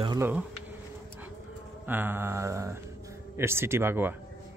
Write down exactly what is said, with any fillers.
হলো এর সিটি বাগোয়া।